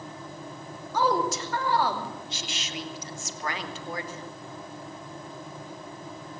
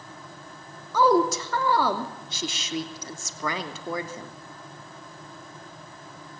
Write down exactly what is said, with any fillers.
"Oh, Tom!" she shrieked and sprang toward him.